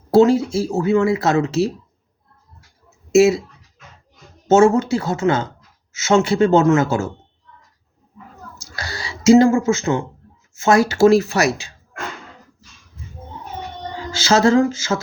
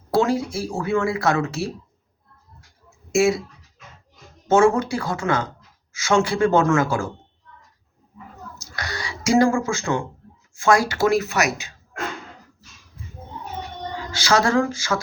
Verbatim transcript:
কনির এই অভিমানের কারণ কি? এর পরবর্তী ঘটনা সংক্ষেপে বর্ণনা করো। তিন নম্বর প্রশ্ন, ফাইট কনি ফাইট। সাধারণ